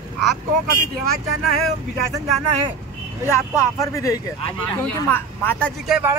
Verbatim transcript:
आपको कभी देवास जाना है, विजासन जाना है तो ये आपको ऑफर भी देंगे, क्योंकि मा, माता जी के बारे